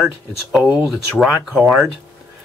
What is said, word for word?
It's old, it's rock hard.